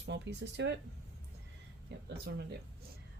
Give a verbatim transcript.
small pieces to it. Yep, that's what I'm gonna do.